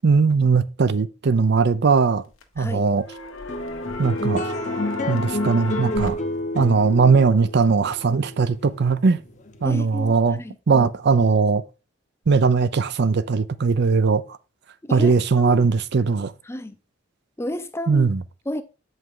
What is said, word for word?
うん、塗ったりっていうのもあれば、あはい。の、なんか、なんですかね、なんか、あの、豆を煮たのを挟んでたりとか、あえー、はの、い。まあ、あの、目玉焼き挟んでたりとか、いろいろバウリエーエスタン、ションあるんですけど、はい。ウエスタンっうん、ぽい